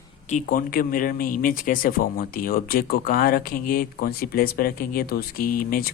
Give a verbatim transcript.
कि concave mirror में image कैसे फॉर्म होती है, ऑब्जेक्ट को कहाँ रखेंगे, कौन सी प्लेस पे रखेंगे तो उसकी इमेज